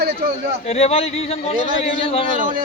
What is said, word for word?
referee division কোন